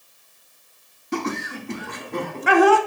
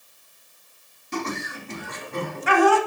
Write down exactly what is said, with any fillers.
(no speech)